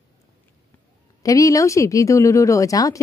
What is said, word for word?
တပြည်လုံးရှိပြည်သူလူထုတို့အကြား